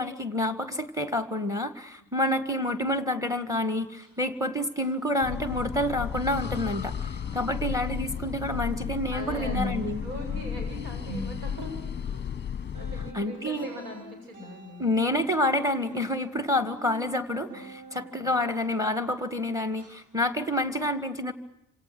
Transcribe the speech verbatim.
మనకి జ్ఞాపకశక్తే కాకుండా, మనకి మొటిమలు తగ్గడం కానీ, లేకపోతే స్కిన్ కూడా అంటే ముడతలు రాకుండా ఉంటుందంట. కాబట్టి ఇలాంటివి తీసుకుంటే కూడా మంచిదని నేను కూడా అదే. అదే. విన్నానండి. ఓకే. అంటే ఏమంటారు? అంటే మీకు అంటే రిగ్రెట్ ఏమైనా అనిపిచ్చిందా అండి? నేనైతే వాడేదాన్ని. ఇప్పుడు కాదు కాలేజప్పుడు చక్కగా వాడేదాన్ని. బాదం పప్పు తినేదాన్ని. నాకైతే మంచిగా అనిపించింది.